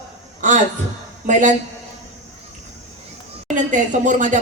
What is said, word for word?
आज महिलां समोर माझ्या